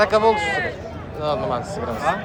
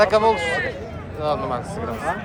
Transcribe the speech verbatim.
Aka bo'ldi. Nimasi sigirimiz?